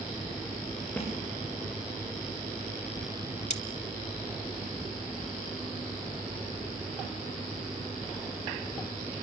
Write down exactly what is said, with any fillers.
(no speech)